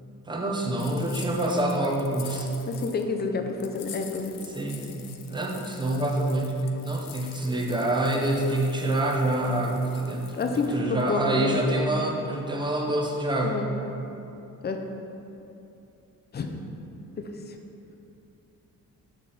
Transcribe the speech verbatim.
Ah, não, senão eu já tinha vazado logo. Assim, tem que desligar pra fazer. É, coisa. Sim. Não, senão vaza muito. Não, tu tem que desligar e daí tu tem que tirar já a água que tá dentro. Assim, tu já, já aí já tem uma, já tem uma lambança de água. É. Difícil.